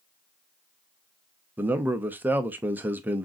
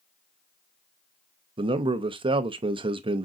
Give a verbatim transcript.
The number of establishments has been